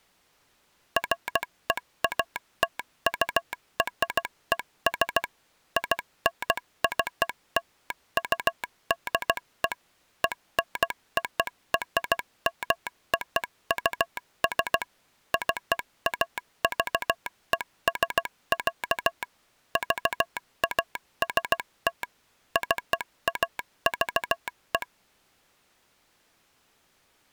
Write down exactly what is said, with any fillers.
(no speech)